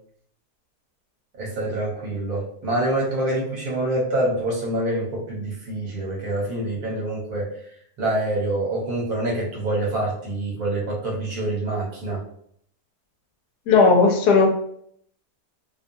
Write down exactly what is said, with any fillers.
E stai tranquillo. Ma nel momento magari in cui ci vuoi proiettare forse magari è un po' più difficile, perché alla fine devi prendere comunque l'aereo, o comunque non è che tu voglia farti quelle quattordici ore di macchina. No, questo no.